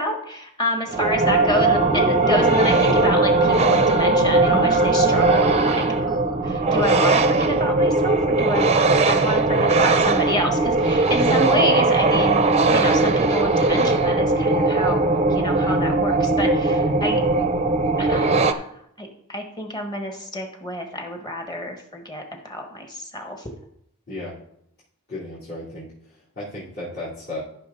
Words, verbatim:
Um, as far as that go and, the, and it goes, and then I think about like people with dementia and how much they struggle. And like, ooh, do I want to forget about myself, or do I, I want to forget about somebody else? Because in some ways, I think you know some people with dementia, that is kind of how you know how that works. But I, I, I think I'm gonna stick with I would rather forget about myself. Yeah, good answer. I think I think that that's uh,